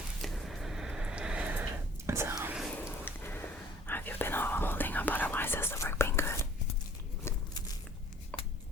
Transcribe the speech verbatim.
So, how have you been holding up otherwise? Has the work been good?